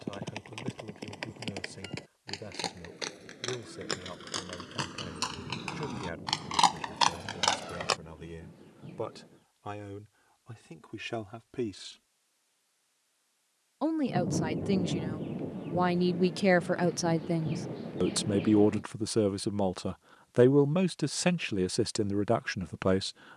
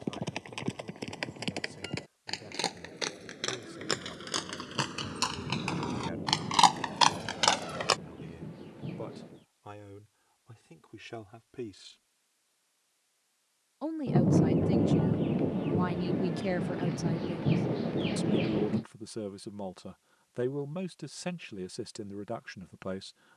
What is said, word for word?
I hope a little good nursing with acid milk will set me up for my campaign. Should be out of spring for another year. But, I own, I think we shall have peace. Only outside things, you know. Why need we care for outside things? Boats may be ordered for the service of Malta. They will most essentially assist in the reduction of the place,